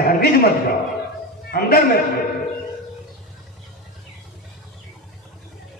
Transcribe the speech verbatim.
हरगिज मत जाओ, अंदर में